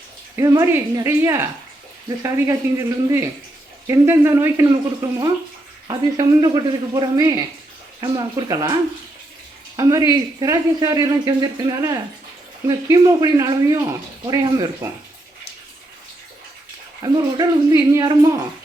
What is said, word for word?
இது மாதிரி நிறையா இந்த சாதிகா தீண்டுலேருந்து எந்தெந்த நோய்க்கு நம்ம கொடுக்குறோமோ அது சம்மந்தப்பட்டதுக்கு பூராமே நம்ம கொடுக்கலாம். அது மாதிரி திராட்சை சாறையெல்லாம் சேர்ந்துறதுனால இந்த கீமோகுளின் அளவையும் குறையாமல் இருக்கும். அது மாதிரி உடல் வந்து இந்நேரமும்